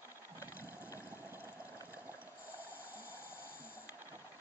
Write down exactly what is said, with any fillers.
(no speech)